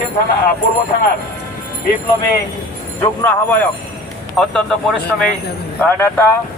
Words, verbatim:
পূর্ব থানার বিপ্লবী যুগ্ম আহ্বায়ক, অত্যন্ত পরিশ্রমী নেতা